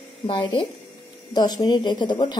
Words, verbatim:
বাইরে দশ মিনিট রেখে দেবো।